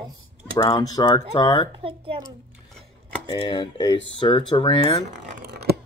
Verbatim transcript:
brown shark tar, and a Surtaran.